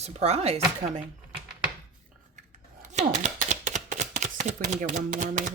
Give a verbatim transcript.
surprise coming. Oh, let's see if we can get one more maybe.